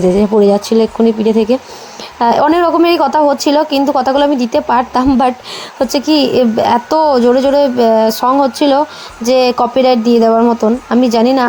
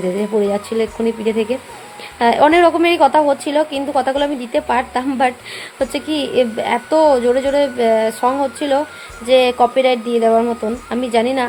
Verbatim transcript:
ভেসে পড়ে যাচ্ছিলো এক্ষুনি পিঠে থেকে। অনেক রকমেরই কথা হচ্ছিল, কিন্তু কথাগুলো আমি দিতে পারতাম, বাট হচ্ছে কি এত জোরে জোরে সং হচ্ছিল যে কপিরাইট দিয়ে দেওয়ার মতন। আমি জানি না